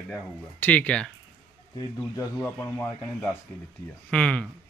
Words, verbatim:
ਕੱਢਿਆ ਹੋਊਗਾ। ਠੀਕ ਹੈ। ਤੇ ਦੂਜਾ ਸੂਆ ਆਪਾਂ ਨੂੰ ਮਾਲਕਾਂ ਨੇ ਦੱਸ ਕੇ ਦਿੱਤੀ ਆ। ਹੂੰ